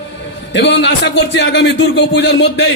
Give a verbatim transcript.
এবং আশা করছি আগামী দুর্গাপূজার মধ্যেই